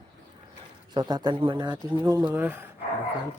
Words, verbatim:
So tataniman natin yung mga bukal.